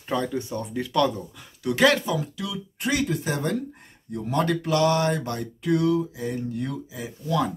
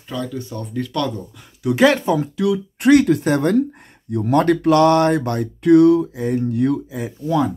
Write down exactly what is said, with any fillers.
try to solve this puzzle. To get from two, three to seven, you multiply by two and you add one.